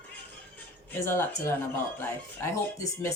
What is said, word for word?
There's a lot to learn about life. I hope this message